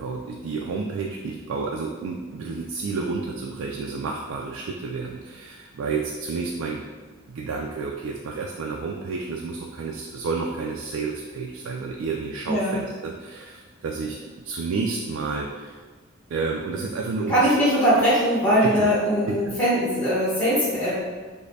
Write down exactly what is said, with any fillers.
aufgebaut. Die Homepage, die ich baue, also um ein bisschen die Ziele runterzubrechen, also machbare Schritte werden, war jetzt zunächst mein Gedanke, okay, jetzt mach erstmal eine Homepage, das muss noch keine, soll noch keine Sales-Page sein, sondern eher wie ein Schaufenster, ja. dass ich zunächst mal, äh, und das ist einfach nur... Kann ich nicht unterbrechen, weil eine, ein Fan, äh, Sales, äh,